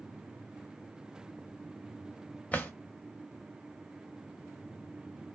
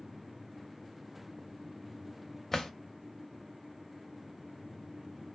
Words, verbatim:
(no speech)